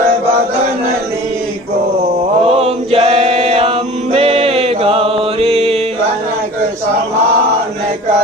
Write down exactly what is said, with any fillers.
बदननी को ओम जय अम्बे गौरी कनक समान